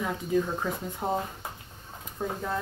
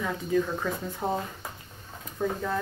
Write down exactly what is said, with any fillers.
I have to do her Christmas haul for you guys.